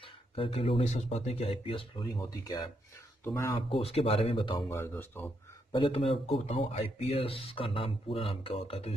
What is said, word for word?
करके लोग नहीं समझ पाते हैं कि आईपीएस फ्लोरिंग होती क्या है। तो मैं आपको उसके बारे में बताऊंगा दोस्तों। पहले तो मैं आपको बताऊं आईपीएस का नाम पूरा नाम क्या होता है। तो